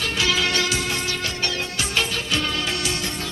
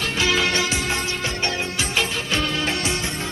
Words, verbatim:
(no speech)